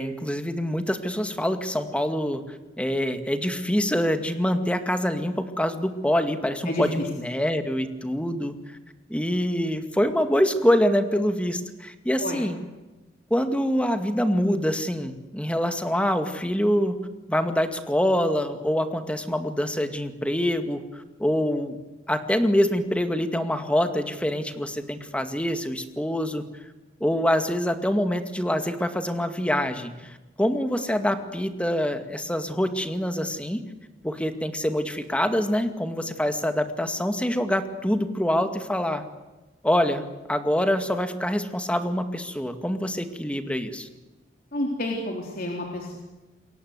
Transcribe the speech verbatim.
Inclusive, muitas pessoas falam que São Paulo é, é difícil de manter a casa limpa por causa do pó ali, parece um É pó de difícil. minério e tudo. E foi uma boa escolha, né, pelo visto. E Foi. assim, quando a vida muda, assim, em relação a ah, o filho vai mudar de escola, ou acontece uma mudança de emprego, ou até no mesmo emprego ali tem uma rota diferente que você tem que fazer, seu esposo, ou às vezes até um momento de lazer que vai fazer uma viagem. Como você adapta essas rotinas assim, porque tem que ser modificadas, né? Como você faz essa adaptação sem jogar tudo pro alto e falar, olha, agora só vai ficar responsável uma pessoa. Como você equilibra isso? Não tem como ser uma pessoa